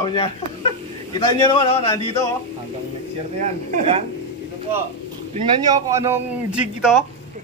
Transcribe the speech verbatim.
Kita nyo naman, oh, nandito oh. Hanggang next year na yan. Yan. Ito po. Tingnan nyo kung anong jig ito.